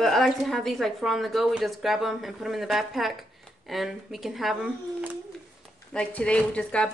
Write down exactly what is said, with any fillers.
But I like to have these like for on the go. We just grab them and put them in the backpack, and we can have them. Like today, we just got